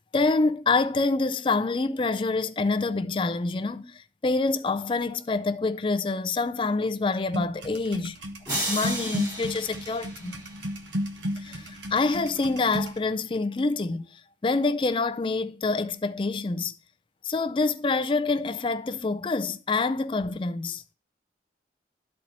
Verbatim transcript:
Then I think this family pressure is another big challenge, you know. Parents often expect the quick results. Some families worry about the age, money, future security. I have seen the aspirants feel guilty when they cannot meet the expectations. So this pressure can affect the focus and the confidence.